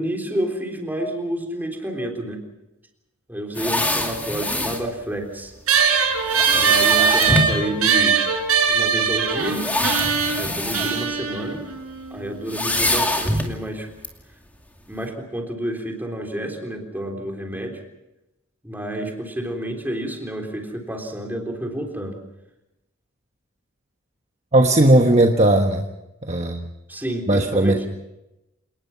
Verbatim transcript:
Nisso eu fiz mais o uso de medicamento, né? Eu usei um inflamatório chamado Aflex. Eu tomava ele uma vez ao dia, por uma semana. Aí a dor me deu bastante, né? Mas mais por conta do efeito analgésico, né? do, do remédio. Mas posteriormente a isso, né? O efeito foi passando e a dor foi voltando. Ao se movimentar, né? Ah, Sim, mais para principalmente.